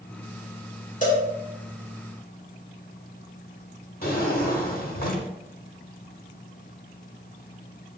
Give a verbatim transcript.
(no speech)